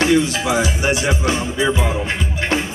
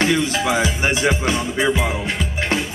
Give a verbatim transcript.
Used by Led Zeppelin on the beer bottle.